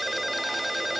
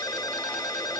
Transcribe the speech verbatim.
(no speech)